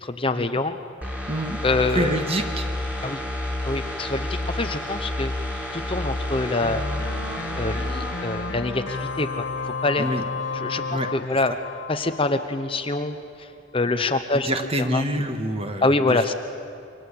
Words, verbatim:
Être bienveillant, Mmh. Plus heu ludique. ah oui, oui, que ce soit ludique. En fait, je pense que tout tourne entre la, hem, heu, la négativité, quoi. Faut pas l'être. Oui, Je je pense ouais. que, voilà, passer par la punition, heu, le chantage et Dire: «Tu es cetera nul» ou ah heu, oui, des voilà, ch ça.